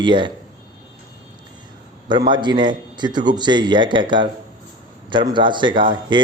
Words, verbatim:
है। ब्रह्मा जी ने चित्रगुप्त से यह कहकर धर्मराज से कहा, हे